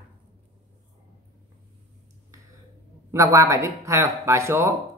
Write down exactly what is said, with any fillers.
Chúng ta qua bài tiếp theo, bài số